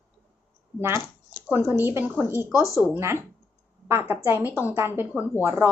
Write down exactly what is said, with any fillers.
นะคนคนนี้เป็นคนอีโก้สูงนะปากกับใจไม่ตรงกันเป็นคนหัวร้อน